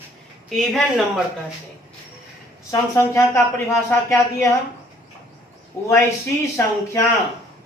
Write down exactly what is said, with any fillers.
Even number कहते हैं। सम संख्या का परिभाषा क्या दिए हम, वैसी संख्या